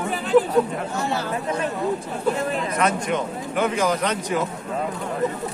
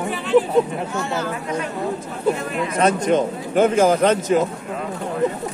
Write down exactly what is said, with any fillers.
Sancho, no, ficaba Sancho.